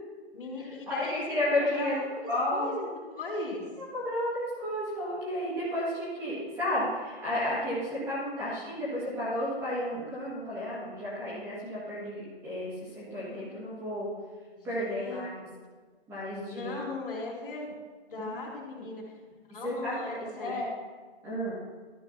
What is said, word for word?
Aí ele queria meu dinheiro de outras volta. coisas Ia depois. cobrar outras coisas, falou que aí depois tinha que, sabe? A- Aquele, você paga um taxinho, depois você paga outro para ir no cano. Eu falei, ah, já caí nessa, já perdi eh, esses cento e oitenta, eu não vou perder Gente, mais, mais não, dinheiro. não é verdade, menina. E Não, você não tá. é isso aí. É. Ah.